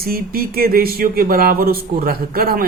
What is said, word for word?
CP के ratio के बराबर उसको रखकर हम